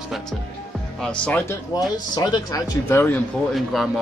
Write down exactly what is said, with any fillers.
perspective. Uh, side deck wise, side deck's actually very important in Grandmaster.